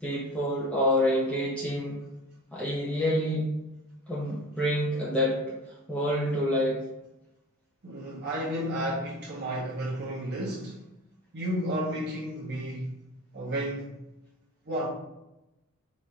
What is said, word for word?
people are engaging. I really um, bring that world to life. Mm, I will add it to my ever growing list. You are making me uh, when what?